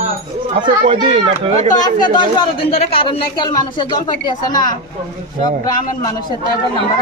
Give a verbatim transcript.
আছে কয়দিন আপনাদের কাছে? আজকে দশ বারো দিন ধরে কারেন্ট নাই, কেল মানুষের জল পাইতে আছে না, সব গ্রামের মানুষের তো নাম্বার